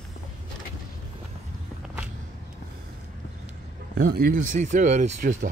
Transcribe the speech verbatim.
Yeah, you can see through it. It's just a